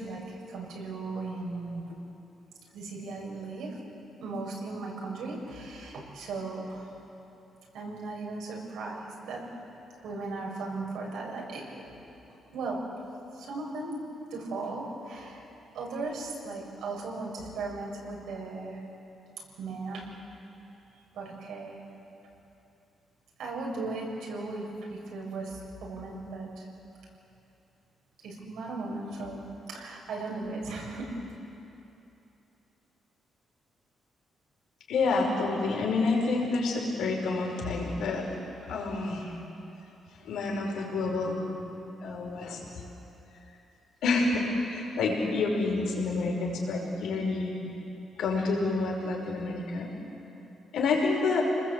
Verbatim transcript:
that can come to do in the city I live, mostly in my country. So I'm not even surprised that women are falling for that. I, well, some of them do fall. Others like also want to experiment with the man. But okay, I would do it too if, if it was a woman, but it's not a woman, so I don't do it. Yeah, totally. I mean, I think there's a very common thing that um, men of the global uh, West, like Europeans and Americans particularly, come to what Latin America. And I think that